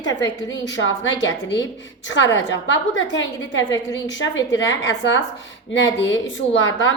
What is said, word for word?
təfəkkürün inkişafına gətirib çıxaracaq. Bax, bu da tənqidi təfəkkürü inkişaf etdirən əsas nədir? Üsullardan